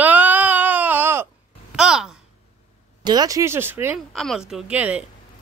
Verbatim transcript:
Oh! Ah! Did that teaser scream? I must go get it.